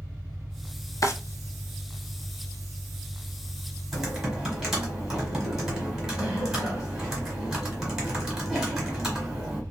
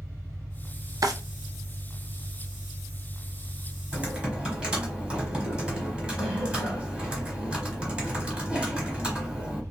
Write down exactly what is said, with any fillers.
(no speech)